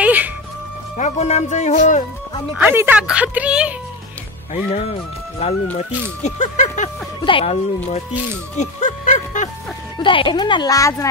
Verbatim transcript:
यहाँको नाम चाहिँ हो अनिता खत्री हैन लालुमती लालुमती उता हेर्नु न लाज